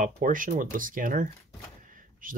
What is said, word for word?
portion with the scanner.